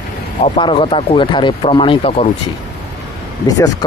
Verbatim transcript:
अपारगता को एठारे प्रमाणित करुछि। विशेष